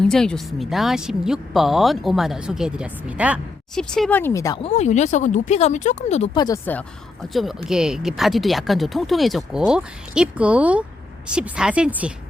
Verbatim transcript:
굉장히 좋습니다. 십육 번 오만 원 소개해드렸습니다. 십칠 번입니다. 어머, 이 녀석은 높이감이 조금 더 높아졌어요. 어, 좀 이게, 이게 바디도 약간 좀 통통해졌고, 입구 십사 센티미터.